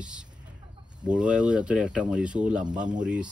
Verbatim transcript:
বড় হয়ে যাতে একটা মরিচ ও লম্বা মরিচ